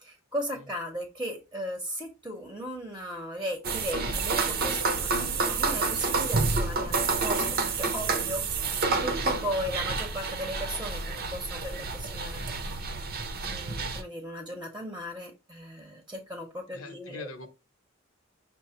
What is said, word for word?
Cosa accade? Che, uhm, se tu non re ti rendi molto presto conto di una discriminazione alle cose ovvio, tutti poi la maggior parte delle persone che non possono permettersi una mhmm, come dire, una giornata al mare, ehm, cercano proprio Eh, ti di credo co